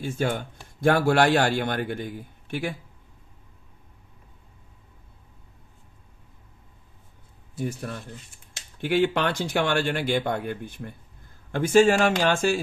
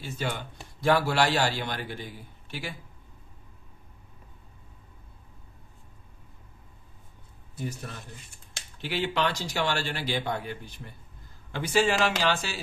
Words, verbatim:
इस जगह जहाँ गोलाई आ रही है हमारे गले की, ठीक है, इस तरह से, ठीक है। ये पाँच इंच का हमारा जो है ना गैप आ गया बीच में। अब इसे जो है ना हम यहाँ से